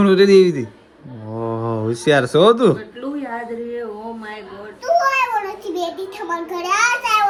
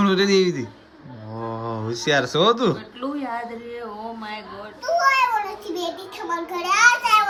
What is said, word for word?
રે દેવી ઓ હોશિયાર છો તું કેટલું યાદ રે ઓ માય ગોડ તું આવ્યો નથી બેટી તમાર ઘરે આ આવ્યો